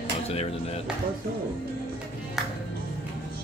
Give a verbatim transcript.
Oh, it's in there in the net.